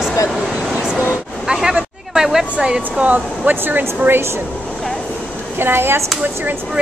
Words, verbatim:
That will be useful. I have a thing on my website. It's called "What's Your Inspiration?" Okay. Can I ask you what's your inspiration?